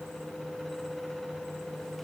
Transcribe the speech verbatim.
(no speech)